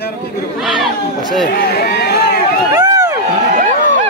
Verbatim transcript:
Kasi